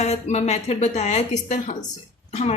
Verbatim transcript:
मैं मेथड बताया किस तरह से हमारे